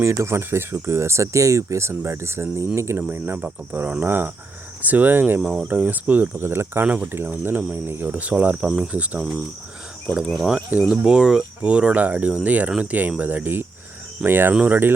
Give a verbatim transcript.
YouTube and Facebook viewer Sathya UPS and பேட்டரிஸ்லேருந்து இன்றைக்கி நம்ம என்ன பார்க்க போகிறோன்னா, சிவகங்கை மாவட்டம் எஸ்புதூர் பக்கத்தில் காணப்பட்டியில் வந்து நம்ம இன்றைக்கி ஒரு சோலார் பம்பிங் சிஸ்டம் போட போகிறோம். இது வந்து போர் போரோட அடி வந்து இரநூத்தி ஐம்பது அடி. நம்ம இரநூறு அடியில்